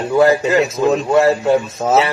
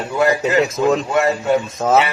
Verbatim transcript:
ด้วยเป็นเลขศูนย์สอง